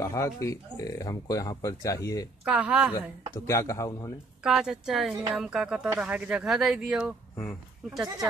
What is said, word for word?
कहा कि हमको यहाँ पर चाहिए, कहा है तो क्या कहा उन्होंने? कहा चाचा यहाँ हमका कतो रहा की जगह दे दियो चाचा।